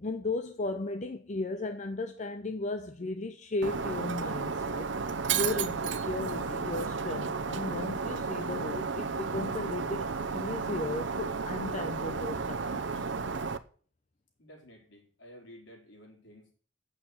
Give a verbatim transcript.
And those formating years and understanding was really shape your mindset, your insecurity, your strength. And once you see the world, it becomes a little easier to untangle those challenges. Definitely, I have read that even things